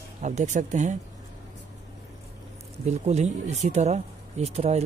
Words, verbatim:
आप देख सकते हैं बिल्कुल ही इसी तरह इस तरह